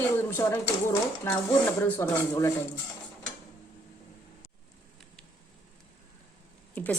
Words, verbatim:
இருபது நிமிஷம் வரைக்கும் ஊறும். நான் ஊறின பிறகு சொல்கிறேன் எவ்வளோ டைம். இப்போ